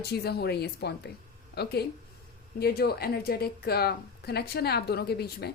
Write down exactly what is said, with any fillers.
चीज़ें हो रही हैं स्पॉन पे। ओके, ये जो एनर्जेटिक कनेक्शन है आप दोनों के बीच में,